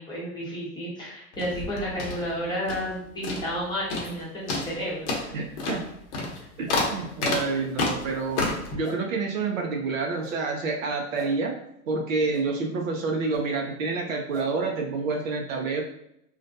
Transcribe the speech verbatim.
es difícil. Y así con la calculadora digitaba mal, imagínate en el cerebro. Ay, no, pero yo creo que en eso en particular, o sea, se adaptaría, porque yo soy profesor y digo, mira, aquí tienes la calculadora, te pongo esto en el tablero